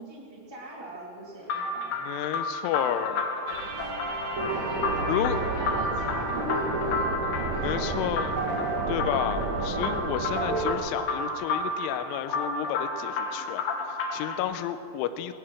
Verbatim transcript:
进去加了的东西。没错。如没错，对吧？所以我现在其实想的就是，作为一个 D M 来说，如果把它解释全，其实当时我第一。